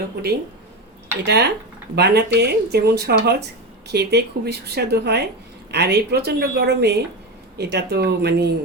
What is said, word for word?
Pudding এটা বানাতে যেমন সহজ, খেতে খুবই সুস্বাদু হয়। আর এই প্রচণ্ড গরমে এটা তো মানে